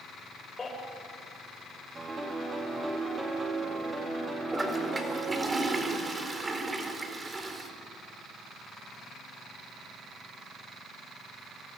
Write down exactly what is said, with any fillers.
(no speech)